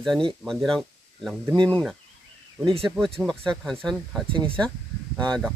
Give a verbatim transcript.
Jani mandirang langdemi mungna. Unik sepo chingmaksa kansan hachingisa dak